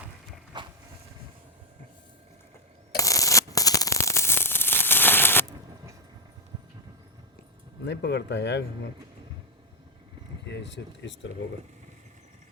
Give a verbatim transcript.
नहीं पकड़ता है यार, ऐसे इस तरह होगा।